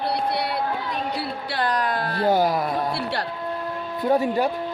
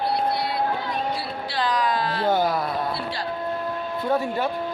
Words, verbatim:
পুরা দিন রাত